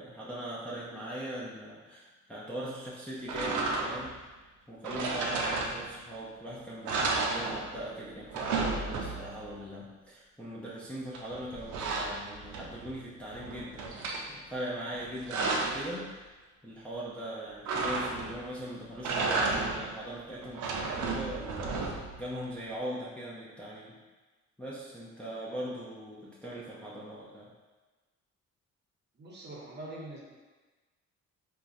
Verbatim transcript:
الحضانة فرقت معايا يعني طورت في شخصيتي جامد فاهم، وخلوني أعرف صحاب. الواحد كان بيلعب بقى كده كان في حاجة الصراحة وال- والمدرسين في الحضانة كانوا حببوني في التعليم جدا، فرق معايا جدا بعد كده الحوار ده. يعني في ناس اللي هو مثلا مدخلوش الحضانة بتاعتهم جالهم زي عقدة كده من التعليم. بس انت برضو كنت بتعمل إيه في الحضانة ولا؟ بص، الحضانة دي بالنسبة